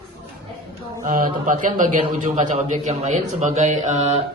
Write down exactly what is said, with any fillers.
Uh, tempatkan bagian ujung kaca objek yang lain sebagai uh,